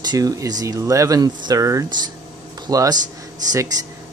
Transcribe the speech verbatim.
two is eleven thirds plus six